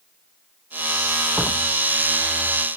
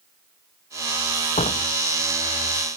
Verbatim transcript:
(no speech)